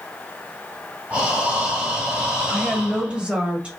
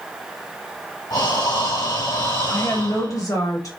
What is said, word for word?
I had no desire to